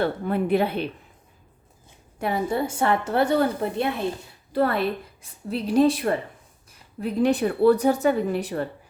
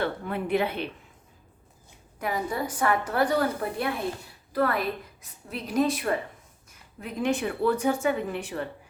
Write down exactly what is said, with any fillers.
मंदिर आहे. त्यानंतर सातवा जो गणपती आहे तो आहे विघ्नेश्वर. विघ्नेश्वर ओझरचा विघ्नेश्वर.